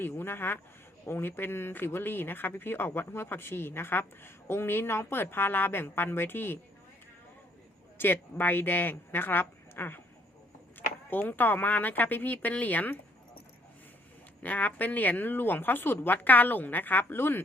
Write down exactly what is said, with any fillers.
สิวนะคะองค์นี้เป็นสิวลีนะคะพี่ๆออกวัดห้วยผักชีนะครับองค์นี้น้องเปิดพาราแบ่งปันไว้ที่เจ็ดใบแดงนะครับอ่ะองค์ต่อมานะครับพี่ๆเป็นเหรียญนะครับเป็นเหรียญหลวงพ่อสุดวัดกาหลงนะครับรุ่น